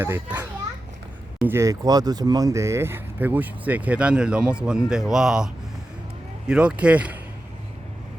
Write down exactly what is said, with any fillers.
되겠다. 이제 고화도 전망대 백오십 세 계단을 넘어서 왔는데, 와, 이렇게